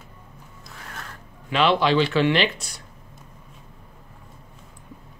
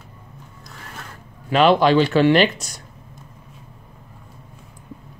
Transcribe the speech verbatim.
Now I will connect